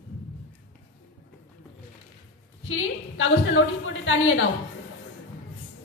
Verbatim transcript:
শিরিন, কাগজটা নোটিশ বোর্ডে টানিয়ে দাও।